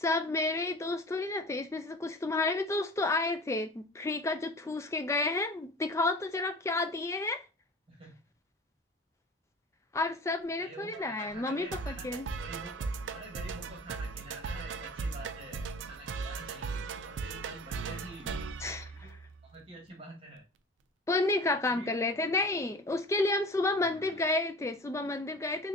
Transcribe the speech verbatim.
सब मेरे दोस्त थोड़ी ना थे, इसमें से कुछ तुम्हारे भी दोस्त तो आए थे। फ्री का जो ठूस के गए हैं, दिखाओ तो जरा क्या दिए हैं। और सब मेरे गरीबों थोड़ी को ना आए, खाना मम्मी पापा खिलाना, के। गरीबों अरे गरीबों को खाना खिलाना एक अच्छी बात है, खाना खिलाना चाहिए और ये एकदम बढ़िया सी बहुत ही अच्छी बात है। पुण्य का काम कर एक्चुअली रहे थे, नहीं उसके लिए हम सुबह मंदिर गए थे, सुबह मंदिर गए थे।